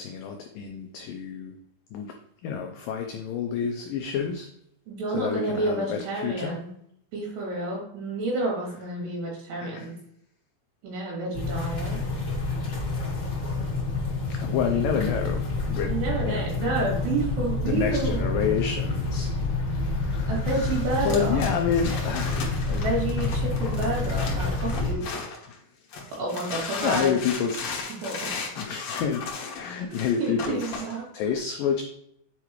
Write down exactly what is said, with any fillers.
a lot into, you know, fighting all these issues You're so not that we gonna can be a have a better future. vegetarian. Be for real. Neither of us are gonna be vegetarians. You know, a veggie diet. Well, you never know with, You never you know. know. No, be for the be next for generations. a veggie But burger. yeah, I mean, A veggie chicken burger. Like coffee. Oh my god, maybe coffee. people's maybe people's tastes will